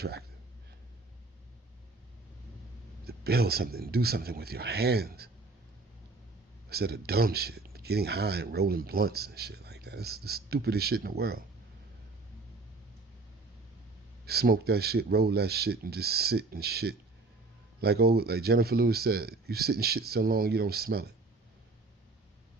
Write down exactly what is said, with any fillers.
attractive. To build something, do something with your hands instead of dumb shit, getting high and rolling blunts and shit like that. That's the stupidest shit in the world. Smoke that shit, roll that shit, and just sit and shit. Like old, like Jennifer Lewis said, you sit and shit so long you don't smell it.